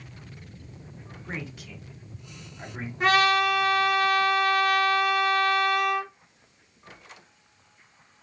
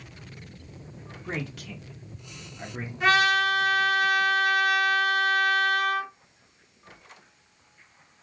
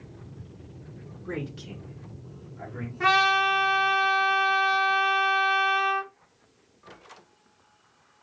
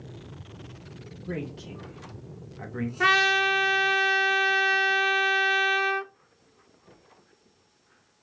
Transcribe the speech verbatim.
Great king. I bring...